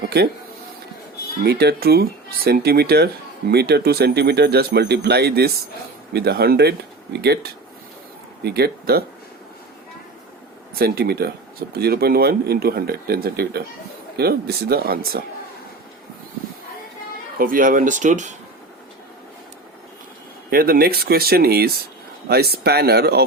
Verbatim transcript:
Okay, meter to centimeter, meter to centimeter, just multiply this with the hundred, we get we get the centimeter. So zero point one into one hundred, ten centimeter. You know, this is the answer. Hope you have understood. Here the next question is, a spanner of